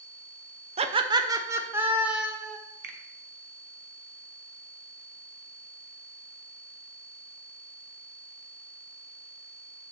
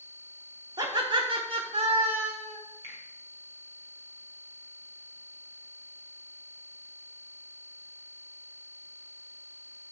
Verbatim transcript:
(no speech)